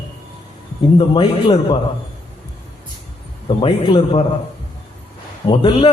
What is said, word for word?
இந்த மைக்ல இருப்பாரா? இந்த மைக்ல இருப்பாரா? முதல்ல